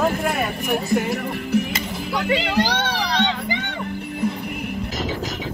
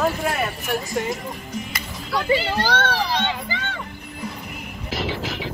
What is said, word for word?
Andrea, sei serio? Continua!